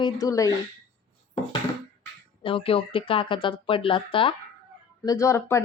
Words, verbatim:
तुलाही okay okay काकाचा पडला आता लय जोरात पडला.